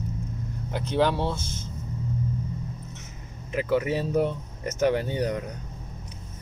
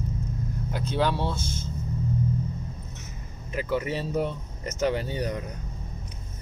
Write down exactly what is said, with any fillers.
Aquí vamos recorriendo esta avenida, ¿verdad?